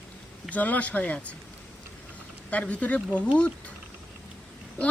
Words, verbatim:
জলাশয় আছে, তার ভিতরে বহুত